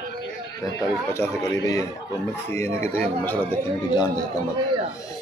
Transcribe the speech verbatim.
पैंतालीस पचास के करीब है ये। तो मिक्सी यानी कि मसाला देखेंगे कि जान देता मत।